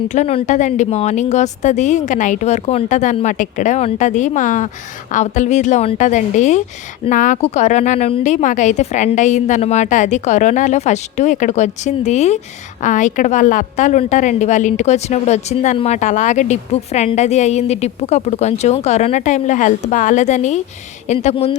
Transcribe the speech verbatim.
ఇంట్లోనే ఉంటుందండి. మార్నింగ్ వస్తుంది, ఇంకా నైట్ వరకు ఉంటుంది అనమాట. ఇక్కడే ఉంటుంది, మా అవతల వీధిలో ఉంటుందండి. నాకు కరోనా నుండి మాకైతే ఫ్రెండ్ అయ్యిందనమాట. అది కరోనాలో ఫస్ట్ ఇక్కడికి వచ్చింది. ఇక్కడ వాళ్ళ అత్తాలు ఉంటారండి, వాళ్ళ ఇంటికి వచ్చినప్పుడు వచ్చిందనమాట. అలాగే డిప్పుకు ఫ్రెండ్ అది అయ్యింది. డిప్పుకు అప్పుడు కొంచెం కరోనా టైంలో హెల్త్ బాగాలేదని ఇంతకుముందు